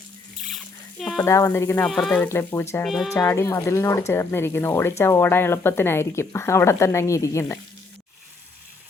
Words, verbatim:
അപ്പോൾ ദാ വന്നിരിക്കുന്ന അപ്പുറത്തെ വീട്ടിലെ പൂച്ച. അത് ചാടി മതിലിനോട് ചേർന്നിരിക്കുന്നു. ഓടിച്ചാൽ ഓടാൻ എളുപ്പത്തിനായിരിക്കും അവിടെ തന്നെ അങ്ങ് ഇരിക്കുന്നത്.